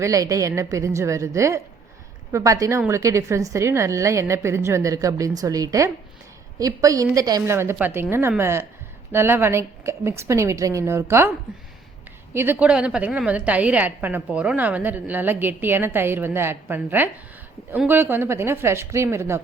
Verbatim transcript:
லைட்டாக எண்ணெய் பிரிஞ்சு வருது. இப்போ பார்த்தீங்கன்னா உங்களுக்கே டிஃப்ரென்ஸ் தெரியும், நல்லா எண்ணெய் பிரிஞ்சு வந்திருக்கு அப்படின்னு சொல்லிட்டு. இப்போ இந்த டைமில் வந்து பார்த்திங்கன்னா நம்ம நல்லா வணக்க மிக்ஸ் பண்ணி விட்டுருங்க இன்னொருக்கா. இது கூட வந்து பார்த்திங்கன்னா நம்ம வந்து தயிர் ஆட் பண்ண போகிறோம். நான் வந்து நல்லா கெட்டியான தயிர் வந்து ஆட் பண்ணுறேன். உங்களுக்கு வந்து பார்த்திங்கன்னா ஃப்ரெஷ் க்ரீம் இருந்தால்